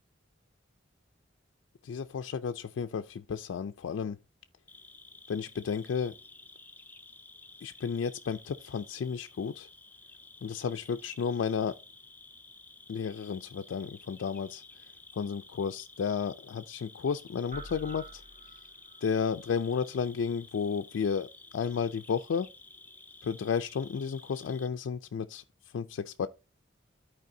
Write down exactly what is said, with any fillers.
Dieser Vorschlag hört sich auf jeden Fall viel besser an. Vor allem, wenn ich bedenke, ich bin jetzt beim Töpfern ziemlich gut. Und das habe ich wirklich nur meiner Lehrerin zu verdanken von damals, von so einem Kurs. Der hat sich einen Kurs mit meiner Mutter gemacht, der drei Monate lang ging, wo wir einmal die Woche für drei Stunden diesen Kurs angegangen sind mit fünf, sechs